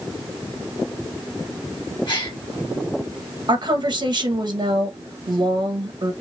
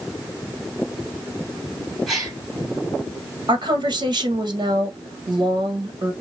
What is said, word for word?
Our conversation was now long or